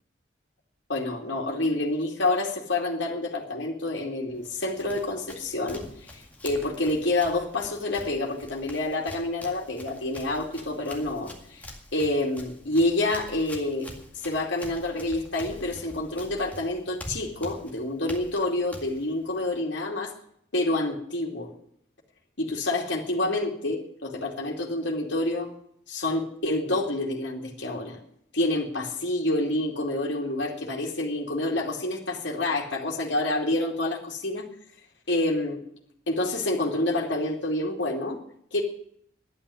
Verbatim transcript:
Ay, no, no, horrible. Mi hija ahora se fue a arrendar un departamento en el centro de Concepción, eh, porque le queda a dos pasos de la pega, porque también le da lata caminar a la pega, tiene auto y todo, pero no. Eh, y ella eh, se va caminando a la pega y está ahí, pero se encontró un departamento chico, de un dormitorio, de living, comedor y nada más, pero antiguo. Y tú sabes que antiguamente los departamentos de un dormitorio son el doble de grandes que ahora. Tienen pasillo, el living comedor es un lugar que parece el living comedor, la cocina está cerrada, esta cosa que ahora abrieron todas las cocinas. Eh, entonces se encontró un departamento bien bueno, que